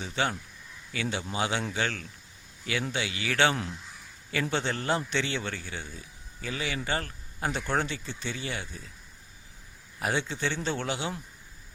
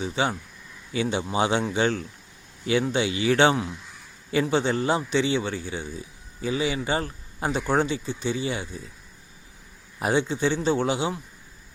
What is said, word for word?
இதுதான் இந்த மதங்கள் எந்த இடம் என்பதெல்லாம் தெரிய வருகிறது. இல்லை என்றால் அந்த குழந்தைக்கு தெரியாது. அதற்கு தெரிந்த உலகம்